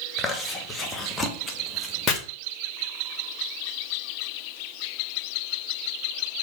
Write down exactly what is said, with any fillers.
(no speech)